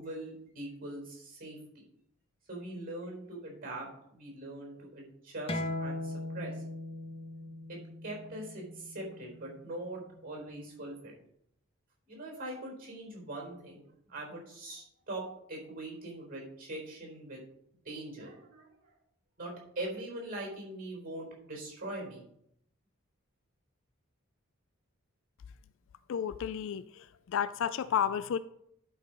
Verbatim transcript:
Will equals safety. So we learn to adapt, we learn to adjust and suppress. It kept us accepted but not always fulfilled. You know, if I could change one thing, I would stop equating rejection with danger. Not everyone liking me won't destroy me. Totally. That's such a powerful